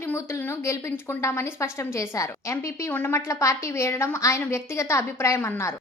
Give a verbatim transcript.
త్రిమూర్తులను గెలిపించుకుంటామని స్పష్టం చేశారు. MPP Undamatla party వీడడం ఆయన వ్యక్తిగత అభిప్రాయం అన్నారు.